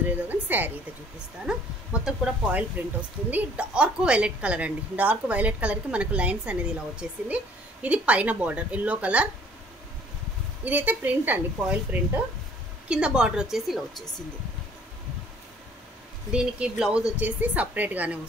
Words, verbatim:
ఏదో కానీ శారీ అయితే చూపిస్తాను. మొత్తం కూడా పాయిల్ ప్రింట్ వస్తుంది. డార్క్ వైలెట్ కలర్ అండి. డార్క్ వైలెట్ కలర్కి మనకు లైన్స్ అనేది ఇలా వచ్చేసింది. ఇది పైన బార్డర్ ఎల్లో కలర్. ఇదైతే ప్రింట్ అండి, పాయిల్ ప్రింట్. కింద బార్డర్ వచ్చేసి ఇలా వచ్చేసింది. దీనికి బ్లౌజ్ వచ్చేసి సపరేట్గానే